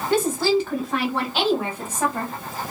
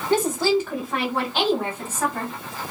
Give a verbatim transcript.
Missus Lynde couldn't find one anywhere for the supper.